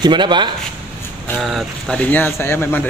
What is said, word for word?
Gimana Pak? Uh, tadinya saya memang dari